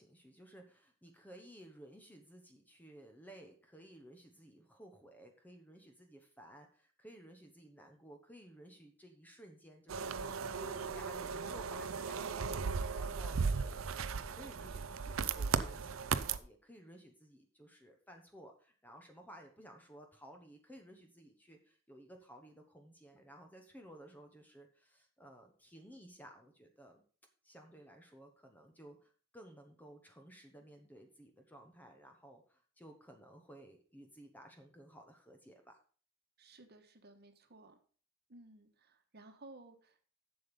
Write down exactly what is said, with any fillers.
情绪，就是你可以允许自己去累，可以允许自己后悔，可以允许自己烦，可以允许自己难过，可以允许这一瞬间就是压力承受完了，也可以允许自己就是犯错，然后什么话也不想说，逃离，可以允许自己去有一个逃离的空间，然后在脆弱的时候就是呃停一下，我觉得相对来说可能就更能够诚实的面对自己的状态，然后就可能会与自己达成更好的和解吧。是的，是的，没错。嗯，然后